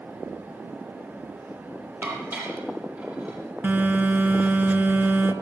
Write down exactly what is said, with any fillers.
(no speech)